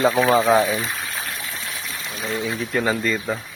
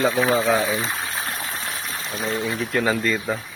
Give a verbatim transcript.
na kumakain. Ano yung inggit yun nandito.